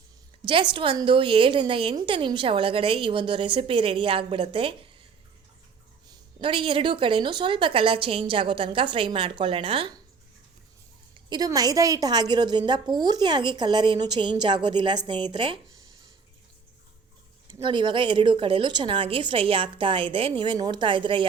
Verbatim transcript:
Just ಒಂದು ಏಳರಿಂದ ಎಂಟು ನಿಮಿಷ ಒಳಗಡೆ ಈ ಒಂದು ರೆಸಿಪಿ ರೆಡಿ ಆಗಿಬಿಡುತ್ತೆ. ನೋಡಿ, ಎರಡೂ ಕಡೆಯೂ ಸ್ವಲ್ಪ ಕಲರ್ ಚೇಂಜ್ ಆಗೋ ತನಕ ಫ್ರೈ ಮಾಡ್ಕೊಳ್ಳೋಣ. ಇದು ಮೈದಾ ಹಿಟ್ಟು ಆಗಿರೋದ್ರಿಂದ ಪೂರ್ತಿಯಾಗಿ ಕಲರ್ ಏನು ಚೇಂಜ್ ಆಗೋದಿಲ್ಲ ಸ್ನೇಹಿತರೆ. ನೋಡಿ, ಇವಾಗ ಎರಡೂ ಕಡೆಯಲ್ಲೂ ಚೆನ್ನಾಗಿ ಫ್ರೈ ಆಗ್ತಾ ಇದೆ. ನೀವೇ ನೋಡ್ತಾ ಇದ್ರೆ